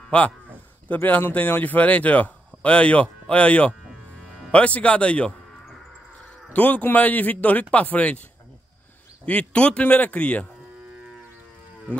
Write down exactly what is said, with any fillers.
Ó, também elas não tem nenhuma diferente, ó. Olha aí, ó. Olha aí, ó. Olha esse gado aí, ó. Tudo com mais de vinte e dois litros pra frente. E tudo primeira cria.